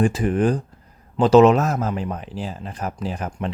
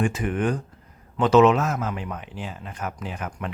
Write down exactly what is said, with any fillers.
มือถือ Motorola มาใหม่ๆเนี่ยนะครับเนี่ยครับมัน